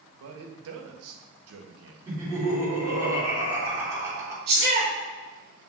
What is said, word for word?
But it does, Joe Kim. Snap!